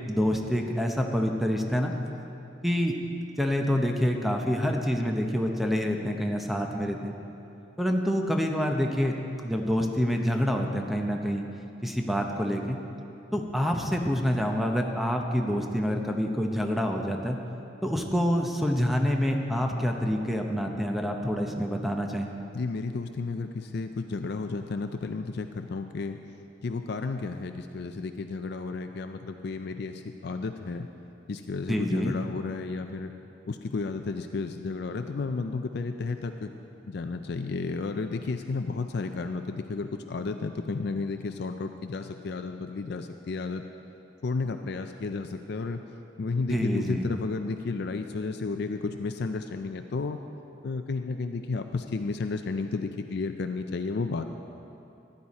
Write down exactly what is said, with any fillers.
दोस्ती एक ऐसा पवित्र रिश्ता है ना कि चले तो देखिए काफ़ी हर चीज़ में देखिए वो चले ही रहते हैं, कहीं न साथ में रहते हैं। परंतु कभी-कभार देखिए जब दोस्ती में झगड़ा होता है कहीं न कहीं किसी बात को लेके, तो आपसे पूछना चाहूँगा अगर आपकी दोस्ती में अगर कभी कोई झगड़ा हो जाता है, तो उसको सुलझाने में आप क्या तरीके अपनाते हैं? अगर आप थोड़ा इसमें बताना चाहें? जी, मेरी दोस्ती में अगर किसी से कुछ झगड़ा हो जाता है ना, तो पहले मैं तो चेक करता हूँ कि कि वो कारण क्या है जिसकी वज़ह से देखिए झगड़ा हो रहा है। क्या मतलब कोई मेरी ऐसी आदत है जिसकी वज़ह से जी, वो जी। झगड़ा हो रहा है, या फिर उसकी कोई आदत है जिसकी वज़ह से झगड़ा हो रहा है। तो मैं मानता हूँ कि पहले तह तक जाना चाहिए। और देखिए इसके ना बहुत सारे कारण होते हैं। देखिए अगर कुछ आदत है तो कहीं न कहीं देखिए सॉर्ट आउट की जा सकती है, आदत बदली जा सकती है, आदत छोड़ने का प्रयास किया जा सकता है। और वहीं देखिए जी, दूसरी जी। तरफ अगर देखिए लड़ाई इस वज़ह से हो रही है कि कुछ मिसअंडरस्टैंडिंग है, तो अ, कहीं न कहीं देखिए आपस की एक मिसअंडरस्टैंडिंग तो देखिए क्लियर करनी चाहिए, वो बात